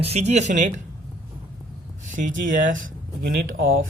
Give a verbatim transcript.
C G S unit, C G S unit of